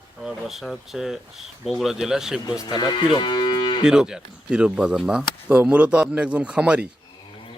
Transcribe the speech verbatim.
আমার বাসা হচ্ছে বগুড়া জেলা শেখগঞ্জ থানা পিরোপ পিরোপ পিরোপ বাজার না। তো মূলত আপনি একজন খামারি?